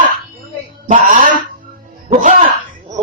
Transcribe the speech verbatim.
Paa? Mukha?